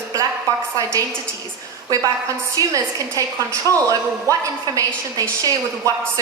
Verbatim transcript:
black box identities, whereby consumers can take control over what information they share with what